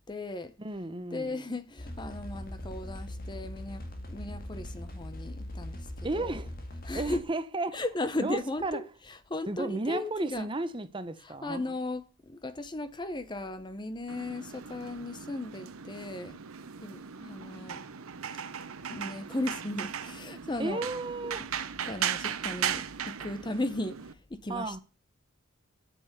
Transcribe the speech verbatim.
て、うんうん、であの真ん中横断してミネ、ミネアポリスの方に行ったんですけど、えなので本当に本当にミネアポリスに何しに行ったんですか？あの私の彼があのミネソタに住んでいて、あのミネアポリスにその、えー、彼の実家に行くために行きました。